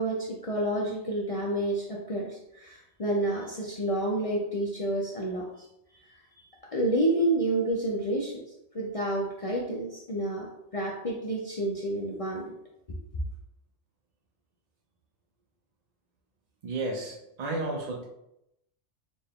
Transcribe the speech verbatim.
much ecological damage occurs when uh, such long lived teachers are lost, leaving younger generations without guidance in a rapidly changing environment. Yes, I also